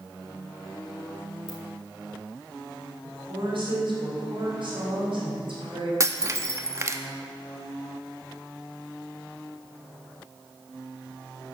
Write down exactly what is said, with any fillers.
Choruses will work songs and it's great.